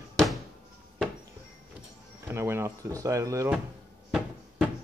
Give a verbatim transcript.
Kind of went off to the side a little.